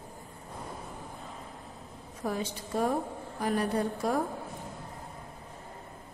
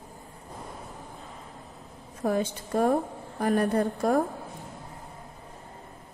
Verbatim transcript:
first curve, another curve,